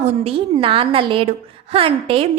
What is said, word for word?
ఉంది, నాన్న లేడు అంటే